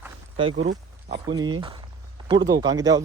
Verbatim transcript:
काय करू आपण ही पुढं जाऊ कारण की त्या